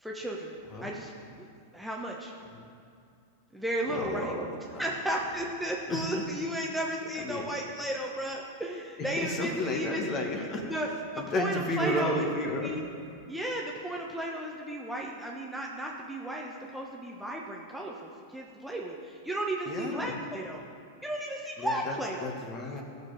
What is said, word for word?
for children. Huh? I just, how much? Very little, right? You ain't never seen no white Play-Doh, bro. They even, like even like, the, the point of Play-Doh is to be, yeah, the point of Play-Doh is to be white. I mean, not not to be white. It's supposed to be vibrant, colorful for kids to play with. You don't even yeah. see black Play-Doh. You don't even see black yeah, Play-Doh.